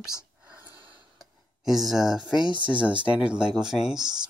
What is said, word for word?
His uh, face is a standard Lego face.